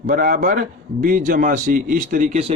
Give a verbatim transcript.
बराबर बी जमा सी। इस तरीके से